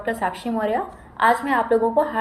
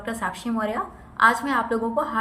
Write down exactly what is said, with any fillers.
Doctor साक्षी मौर्य। आज मैं आप लोगों को